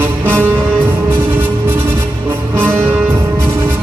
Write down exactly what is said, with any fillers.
(no speech)